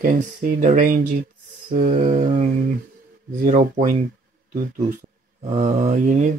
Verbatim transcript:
can see the range, it's um, zero point two two. Uh, you need